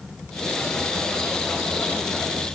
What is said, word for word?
(no speech)